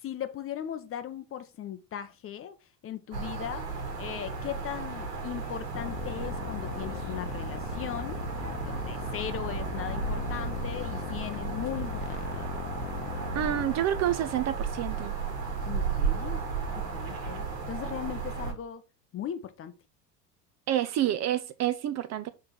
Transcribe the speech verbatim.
Si le pudiéramos dar un porcentaje en tu vida, eh, ¿qué tan importante es cuando tienes una relación? Donde cero es nada importante y cien es muy importante. Mm, yo creo que un sesenta por ciento. Ok, ok, ok. Entonces realmente es algo muy importante. Eh, sí, es, es importante